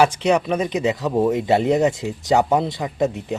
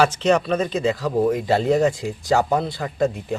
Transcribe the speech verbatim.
আজকে আপনাদেরকে দেখাবো এই ডালিয়া গাছে চাপান সারটা দিতে